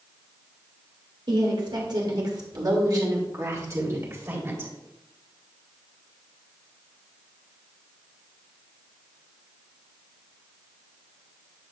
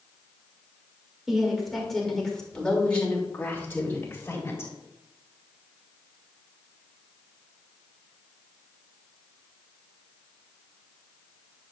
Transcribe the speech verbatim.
He had expected an explosion of gratitude and excitement.